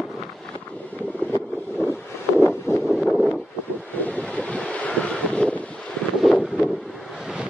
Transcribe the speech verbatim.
(no speech)